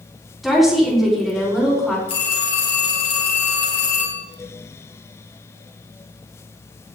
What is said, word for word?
Darcy indicated a little clock.